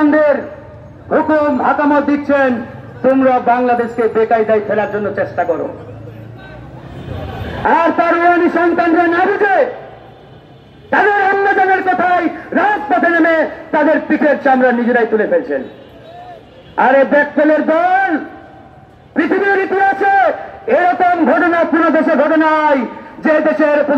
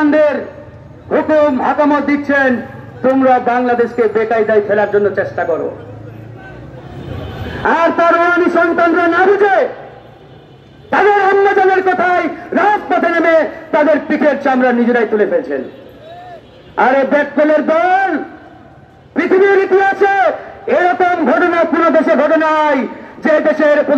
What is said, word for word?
হুকুম হাকামত দিচ্ছেন তোমরা বাংলাদেশকে বেকায়দায় ফেলার জন্য চেষ্টা করো। আর তার ওরানি সন্তানরা না বুঝে তাদের অন্যজনের কথায় রাজপথে নেমে তাদের পিঠের চামড়া নিজেরাই তুলে ফেলছেন। আরে ব্যাকপেলের দল, পৃথিবীর ইতিহাসে এরকম ঘটনা কোন দেশে ঘটে নাই যে দেশের